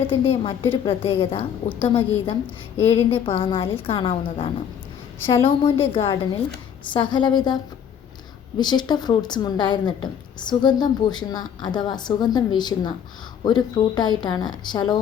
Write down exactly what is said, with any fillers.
ഗീതത്തിൻ്റെ മറ്റൊരു പ്രത്യേകത ഉത്തമഗീതം ഏഴിൻ്റെ പതിനാലിൽ കാണാവുന്നതാണ്. ശലോമോൻ്റെ ഗാർഡനിൽ സകലവിധ വിശിഷ്ട ഫ്രൂട്ട്സും ഉണ്ടായിരുന്നിട്ടും സുഗന്ധം പൂശുന്ന അഥവാ സുഗന്ധം വീശുന്ന ഒരു ഫ്രൂട്ടായിട്ടാണ് ശലോമോൻ